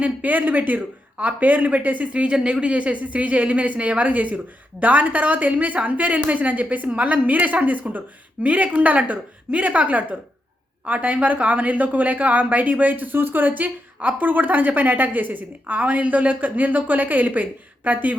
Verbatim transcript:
నేను పేర్లు పెట్టిర్రు, ఆ పేర్లు పెట్టేసి శ్రీజని నెగిటివ్ చేసేసి శ్రీజ ఎలిమినేషన్ అయ్యే వరకు చేసిరు. దాని తర్వాత ఎలిమినేషన్ అన్ఫేర్ ఎలిమినేషన్ అని చెప్పేసి మళ్ళీ మీరే స్టాండ్ తీసుకుంటారు, మీరే ఉండాలంటారు, మీరే పాకులాడతారు. ఆ టైం వరకు ఆమె నిలదొక్కలేక ఆమె బయటికి పోయి చూసుకొని వచ్చి అప్పుడు కూడా తన చెప్పని అటాక్ చేసేసింది. ఆమె నిలదొక్క నిలదొక్కలేక వెళ్ళిపోయింది. ప్రతి